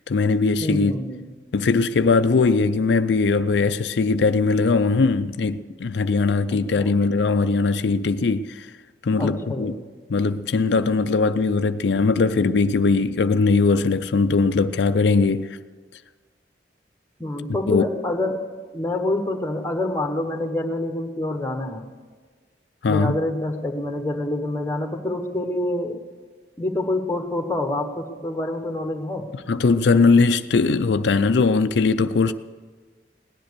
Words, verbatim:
तो मैंने बीएससी हम्म। की। फिर उसके बाद वो ही है कि मैं भी अब एसएससी की तैयारी में लगा हुआ हूँ। एक हरियाणा की तैयारी अच्छा। में लगा हूँ, हरियाणा सीईटी की। तो मतलब अच्छा। मतलब चिंता तो मतलब आदमी को रहती है, मतलब फिर भी कि भाई अगर नहीं हुआ सिलेक्शन तो मतलब क्या करेंगे। हम्म, तो फिर तो अगर मैं वही सोच रहा हूँ, अगर मान लो मैंने जर्नलिज्म की ओर जाना है, मेरा हाँ, अगर इंटरेस्ट है कि मैंने जर्नलिज्म में जाना, तो फिर उसके लिए भी तो कोई कोर्स होता होगा, आपको उसके बारे में कोई नॉलेज है? हाँ तो जर्नलिस्ट होता है ना जो, उनके लिए तो कोर्स